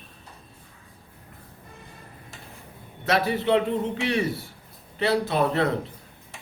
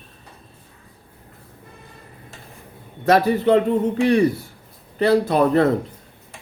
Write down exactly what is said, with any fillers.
that is equal to rupees ten thousand.